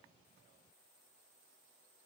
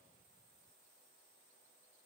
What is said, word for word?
(no speech)